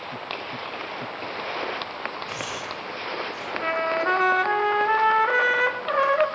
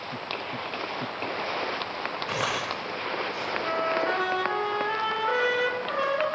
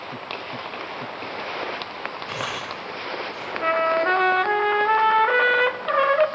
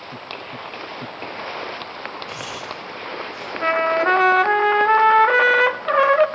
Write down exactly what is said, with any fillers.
(no speech)